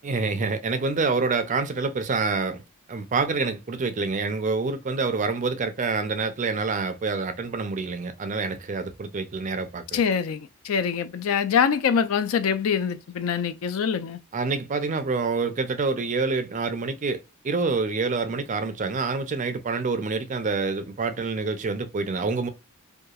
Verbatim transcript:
எ எனக்கு வந்து அவரோட கான்செப்ட் எல்லாம் பெருசா பார்க்கறதுக்கு எனக்கு புடிச்சு வைக்கலைங்க. எங்க ஊருக்கு வந்து அவர் வரும்போது கரெக்ட்டா அந்த நேரத்தில என்னால போய் அத அட்டெண்ட் பண்ண முடியலைங்க. அதனால எனக்கு அது குடுத்து வைக்கல நேரா பார்க்கறதுக்கு. சரிங்க, சரிங்க. இப்ப ஜா ஜானகி அம்மா கான்சர்ட் எப்படி இருந்துச்சு பின்ன அன்னைக்கு சொல்லுங்க? அன்னைக்கு பார்த்தீங்கன்னா, அப்புறம் கிட்டத்தட்ட ஒரு ஏழு, எட்டு ஆறு மணிக்கு இரவு ஒரு ஏழு, ஆறு மணிக்கு ஆரம்பிச்சாங்க. ஆரம்பிச்சு நைட் பன்னிரண்டு, ஒரு மணி வரைக்கும் அந்த இது பாடல் நிகழ்ச்சி வந்து போயிட்டு இருந்தது. அவங்க மு